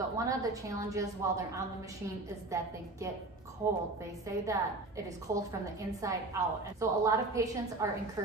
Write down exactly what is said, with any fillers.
But one of the challenges while they're on the machine is that they get cold. They say that it is cold from the inside out. And so a lot of patients are encouraged